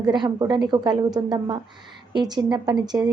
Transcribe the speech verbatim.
అనుగ్రహం కూడా నీకు కలుగుతుందమ్మా. ఈ చిన్న పని చేసి